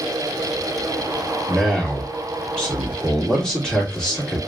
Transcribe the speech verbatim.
Now, said McCool, let us attack the second